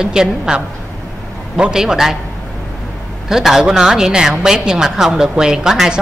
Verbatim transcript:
chính và bố trí vào đây. Thứ tự của nó như thế nào không biết, nhưng mà không được quyền có hai số